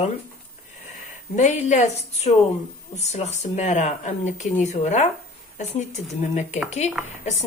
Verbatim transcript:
مايلا تتوم وصلغ سمارة أمن كيني ثورة أسني تدمم مكاكي